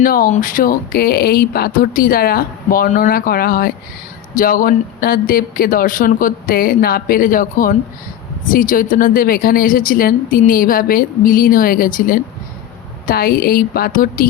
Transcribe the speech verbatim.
অংশকে এই পাথরটি দ্বারা বর্ণনা করা হয়। জগন্নাথ দেবকে দর্শন করতে না পেরে যখন শ্রী চৈতন্যদেব এখানে এসেছিলেন, তিনি এইভাবে বিলীন হয়ে গেছিলেন। তাই এই পাথরটি